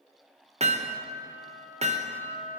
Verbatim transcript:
(no speech)